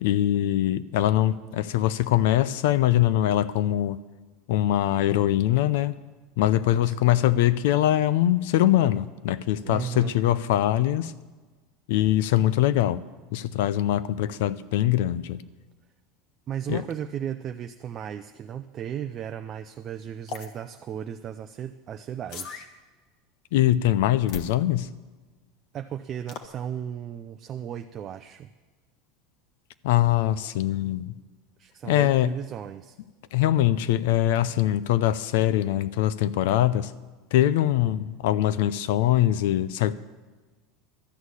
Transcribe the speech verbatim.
E ela não. é, Se você começa imaginando ela como uma heroína, né? Mas depois você começa a ver que ela é um ser humano, né? Que está Uhum. suscetível a falhas, e isso é muito legal. Isso traz uma complexidade bem grande. Mas uma coisa que eu queria ter visto mais que não teve era mais sobre as divisões das cores das Aes Aes Sedais. E tem mais divisões? É porque na- são, são oito, eu acho. Ah, sim. Acho que são oito É, divisões. realmente, é assim, em toda a série, né, em todas as temporadas, teve um, algumas menções e cer-